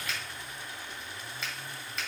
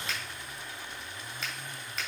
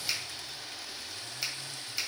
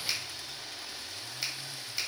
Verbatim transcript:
(no speech)